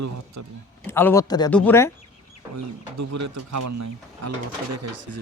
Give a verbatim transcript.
আলু ভর্তা দিয়ে আলু ভর্তা দিয়ে দুপুরে ওই দুপুরে তো খাবার নাই আলু ভর্তা দিয়ে খাইছি